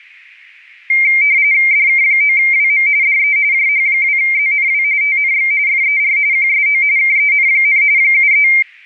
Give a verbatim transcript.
(no speech)